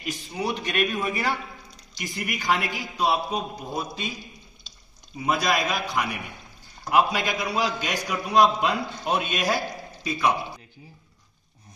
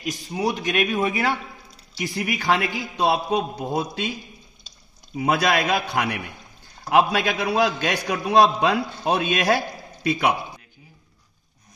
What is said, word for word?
Smooth gravy होगी ना किसी भी खाने की, तो आपको बहुत ही मजा आएगा खाने में। अब मैं क्या करूंगा, गैस कर दूंगा बंद, और ये है पिकअप।